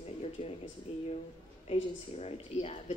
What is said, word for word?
that you're doing as an E U agency, right? Yeah, but